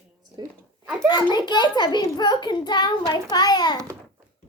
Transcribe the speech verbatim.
I don't and the gates are being broken down by fire.